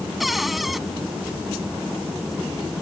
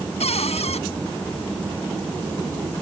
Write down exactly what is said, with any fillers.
(no speech)